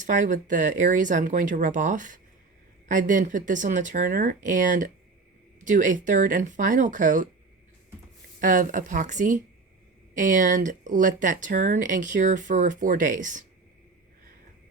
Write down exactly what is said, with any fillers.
with the areas I'm going to rub off. I then put this on the turner and do a third and final coat of epoxy and let that turn and cure for four days.